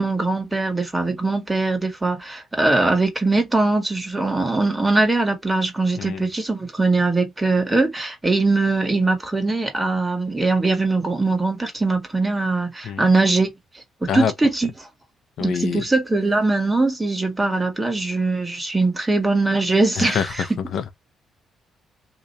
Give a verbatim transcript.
mon grand-père, des fois avec mon père, des fois, heu, avec mes tantes. Je on on on allait à la plage quand j'étais Mmh. petite, on me prenait avec, heu, eux et ils me ils m'apprenaient à et il y avait mon grand mon grand-père qui m'apprenait à à Mmh. nager, Ah toute parfait. petite. Donc c'est pour Oui. ça que là, maintenant, si je pars à la plage, je je suis une très bonne nageuse.